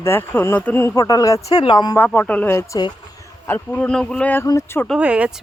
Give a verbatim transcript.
দেখো নতুন পটল গাছে লম্বা পটল হয়েছে, আর পুরনোগুলো এখন ছোট হয়ে গেছে।